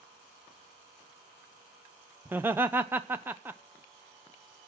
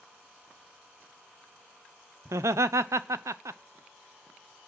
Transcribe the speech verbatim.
(no speech)